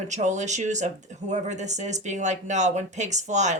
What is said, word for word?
control issues of whoever this is being like, no, when pigs fly,